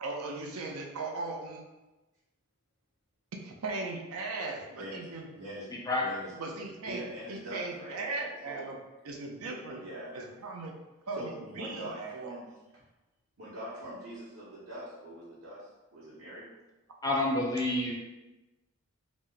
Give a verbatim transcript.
Are you saying that um, he came as, but he didn't, yeah, just be practical. But he came, yeah, he came as Adam. It's a difference. Yeah. It's coming, coming. So when God formed, when God formed Jesus of the dust, what was the dust? Was it Mary? I don't believe